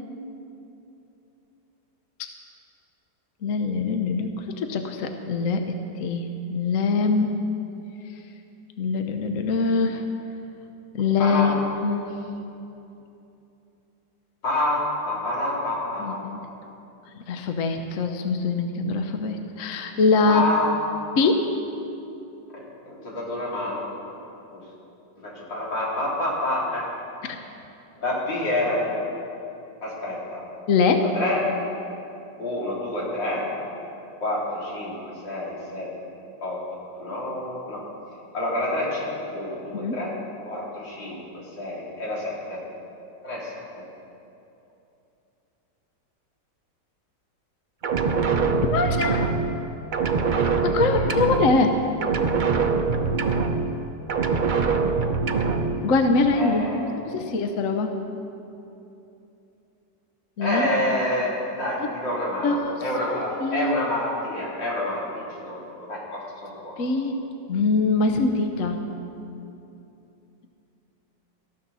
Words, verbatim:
لا لا لا لا كنت تكوس لا التي لام لا لا لا لا لام الألفابet adesso mi sto dimenticando l'alfabeto la P ti ho dato una mano scusa ti faccio pa pa pa pa pa eh. La P è aspetta le da tre uno due tre quattro cinque sei sette otto nove no allora la tre c'è uno due tre quattro cinque sei e la sette tre sette ancora qual è? Guarda mi arrendo cosa sia sta roba? Eh, dai ti do una mano è una, mal- è una malattia è una malattia ci sono tutto dai forza sono forza P... Mm, mai sentita